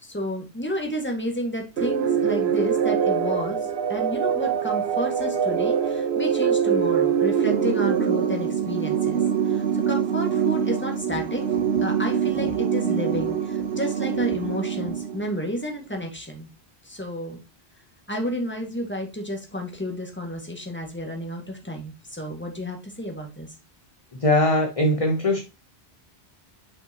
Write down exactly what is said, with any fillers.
So, you know, it is amazing that things like this that evolves and you know what comforts us today may change tomorrow, reflecting our growth and experiences. So, comfort food is not static. Uh, I feel like it is living, just like our emotions, memories, and connection. So, I would advise you guys to just conclude this conversation as we are running out of time. So, what do you have to say about this? Yeah, in conclusion,